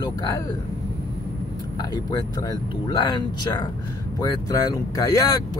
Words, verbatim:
local. Ahí puedes traer tu lancha, puedes traer un kayak, puedes